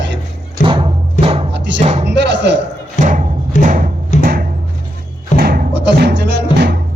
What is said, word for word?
अतिशय सुंदर असं पथसंचलन